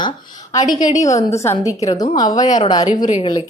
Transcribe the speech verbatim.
அடிக்கடி வந்து சந்திக்கிறதும் ஔவையாரோட அறிவுரைகளுக்கு